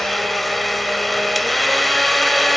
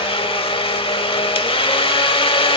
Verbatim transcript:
(no speech)